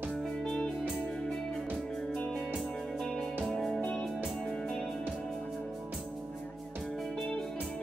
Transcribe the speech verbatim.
(no speech)